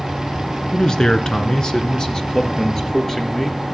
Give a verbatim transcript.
Who's there, Tommy? said Missus Clumpkins coaxingly.